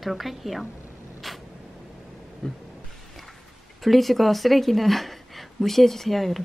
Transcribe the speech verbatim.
도록 할게요. 블리즈거 쓰레기는 무시해주세요, 여러분.